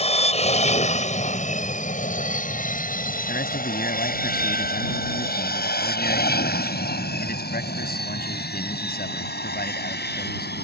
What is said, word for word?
The rest of the year, life pursuit its unbroken routine with ordinary occupations, and its breakfasts, lunches, dinners, and suppers provided out of the produce of the